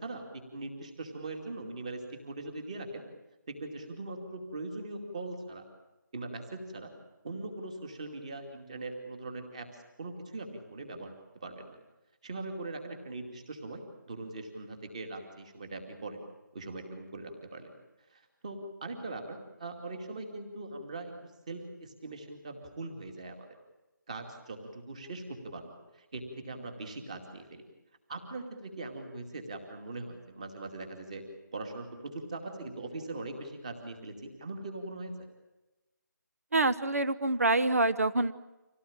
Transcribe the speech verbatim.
তারা একটি নির্দিষ্ট সময়ের জন্য মিনিমালিস্টিক মোডে যদি দিয়ে রাখেন, দেখবেন যে শুধুমাত্র প্রয়োজনীয় কল ছাড়া কিংবা মেসেজ ছাড়া অন্য কোনো সোশ্যাল মিডিয়া, ইন্টারনেট, কোনো ধরনের অ্যাপস কোনো কিছুই আপনি ফোনে ব্যবহার করতে পারবেন না। সেভাবে করে রাখেন একটা নির্দিষ্ট সময়। ধরুন যে সন্ধ্যা থেকে রাত যেই সময়টা আপনি পড়েন, ওই সময়টা এরকম করে রাখতে পারলেন। তো আরেকটা ব্যাপার, আ অনেক সময় কিন্তু আমরা একটু সেলফ এস্টিমেশন টা ভুল হয়ে যায় আমাদের। কাজ যতটুকু শেষ করতে পারবো, এর থেকে আমরা বেশি কাজ নিয়ে ফেলি। আপনার ক্ষেত্রে কি এমন হয়েছে যে আপনার মনে হয় যে মাঝে, মাঝে দেখা যায় যে পড়াশোনার তো প্রচুর চাপ আছে কিন্তু অফিসের অনেক বেশি কাজ নিয়ে ফেলেছি। এমন কি কখনো হয়েছে? হ্যাঁ, আসলে এরকম প্রায়ই হয় যখন